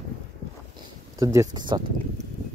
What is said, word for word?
Тут детский сад.